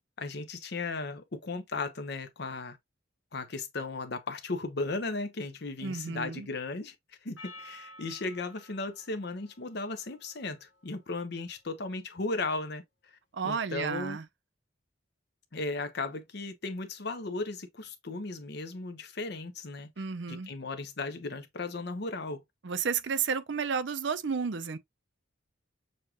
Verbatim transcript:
A gente tinha o contato, né, com a com a questão da parte urbana, né, que a gente vivia em cidade Uhum. grande, e chegava final de semana a gente mudava cem por cento, ia para um ambiente totalmente rural, né. Então Olha. é, acaba que tem muitos valores e costumes mesmo diferentes, né, de Uhum. quem mora em cidade grande pra zona rural. Vocês cresceram com o melhor dos dois mundos en